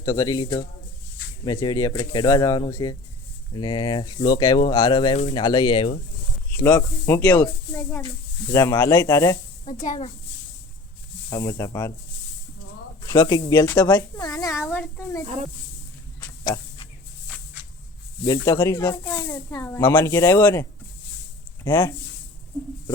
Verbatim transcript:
તો કરી લીધો મેચેડી આપણે ખેડવા જવાનું છે અને શ્લોક આવ્યો આરવ આવ્યો ને આલય આવ્યો. શ્લોક હું કેવું મજામાં આલય તારે મજામાં હા મજામાં શ્લોક એક બેલ તો ભાઈ મને આવડતું નથી બેલ તો ખરી શ્લોક મામાને ઘેર આવ્યો ને હે